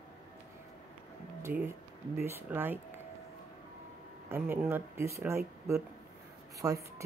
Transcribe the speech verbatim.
dis dislike I mean not dislike but five